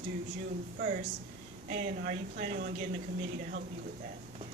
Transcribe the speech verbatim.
due June first, and are you planning on getting a committee to help you with that?